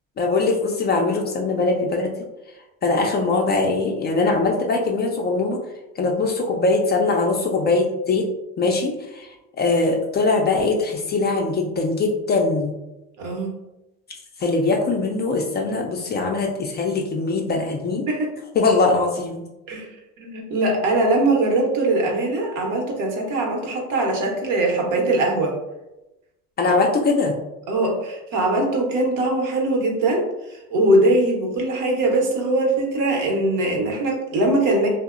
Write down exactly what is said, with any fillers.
ما بقول لك بصي بعمله بسمنه بلدي بلدي. انا اخر مره بقى ايه يعني، انا عملت بقى كميه صغنونه، كانت نص كوبايه سمنه على نص كوبايه زيت ماشي. آه طلع بقى ايه، تحسيه ناعم جدا جدا. اه. فاللي بياكل منه السمنه بصي عملت اسهال لكميه بني ادمين والله العظيم. لا انا لما جربته للامانه عملته، كان ساعتها عملته حتى على شكل حبايه القهوه. انا عملته كده. اه. فعملته كان طعمه حلو جدا ودايب وكل حاجه، بس هو الفكره ان ان احنا لما كنا